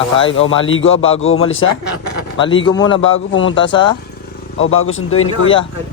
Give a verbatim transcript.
Kain o maligo bago umalis ha. Maligo muna bago pumunta sa o bago sunduin ni Kuya.